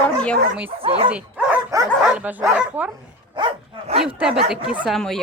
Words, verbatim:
Корм є в мисці. Іди. Ось Альба жує корм. І в тебе такий самий.